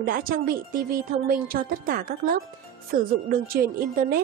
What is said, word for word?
đã trang bị ti vi thông minh cho tất cả các lớp, sử dụng đường truyền Internet